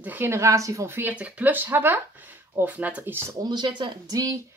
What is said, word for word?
de generatie van veertig plus hebben, of net er iets eronder zitten, die